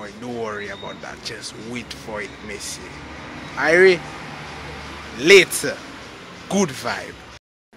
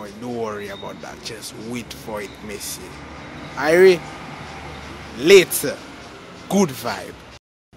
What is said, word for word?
Don't worry about that. Just wait for it, Messi. Irie, later. Good vibe.